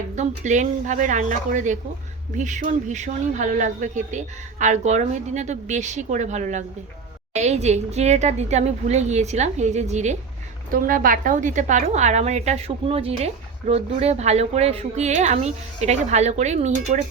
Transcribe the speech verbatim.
একদম প্লেনভাবে রান্না করে দেখো, ভীষণ ভীষণই ভালো লাগবে খেতে, আর গরমের দিনে তো বেশি করে ভালো লাগবে। এই যে জিরেটা দিতে আমি ভুলে গিয়েছিলাম, এই যে জিরে, তোমরা বাটাও দিতে পারো, আর আমার এটা শুকনো জিরে রোদ্দুরে ভালো করে শুকিয়ে আমি এটাকে ভালো করে মিহি করে